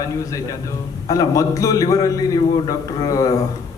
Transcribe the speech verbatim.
News ಐತೆ ಅದು ಅಲ್ಲ. ಮೊದಲು ಲಿವರಲ್ಲಿ ನೀವು ಡಾಕ್ಟರ್